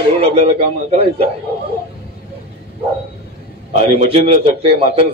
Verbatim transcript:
म्हणून आपल्याला काम करायचं आहे. आणि मच्छिंद्र सकटे मातंग